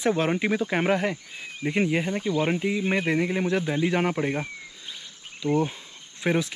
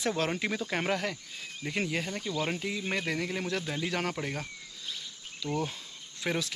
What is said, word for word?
warranty में तो camera है, लेकिन यह है ना कि वारंटी में देने के लिए मुझे दिल्ली जाना पड़ेगा, तो फिर उसके